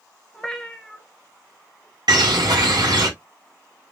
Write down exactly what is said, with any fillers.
(no speech)